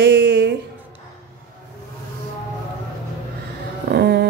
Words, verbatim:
Hey. Um,